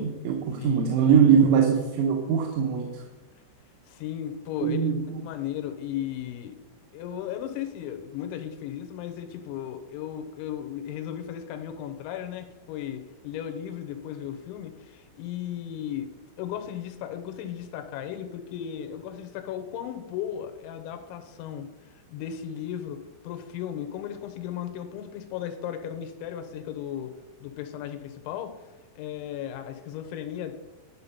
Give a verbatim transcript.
eu curto muito. Eu não li o livro, mas o filme eu curto muito. Sim, pô, ele é muito maneiro e eu, eu não sei se muita gente fez isso, mas é tipo, eu, eu resolvi fazer esse caminho ao contrário, né? Que foi ler o livro e depois ver o filme. E eu, gosto de destacar, eu gostei de destacar ele porque eu gosto de destacar o quão boa é a adaptação desse livro pro filme, como eles conseguiram manter o ponto principal da história, que era o mistério acerca do, do personagem principal, é, a esquizofrenia